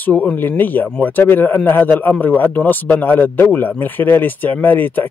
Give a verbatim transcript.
سوء للنية، معتبرا أن هذا الأمر يعد نصبا على الدولة من خلال استعمال تأكيد